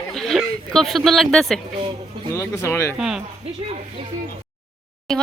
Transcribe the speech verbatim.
খুব সুন্দর লাগতেছে।